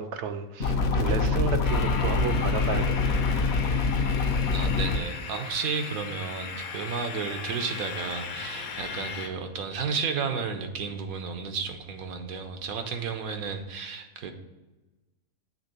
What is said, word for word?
그럼 레슨 같은 것도 한번 받아봐야 되나요? 아, 네네. 아, 혹시 그러면 그 음악을 들으시다가 약간 그 어떤 상실감을 느낀 부분은 없는지 좀 궁금한데요. 저 같은 경우에는 그